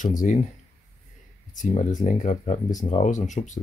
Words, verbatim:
Schon sehen, ich ziehe mal das Lenkrad gerade ein bisschen raus und schubse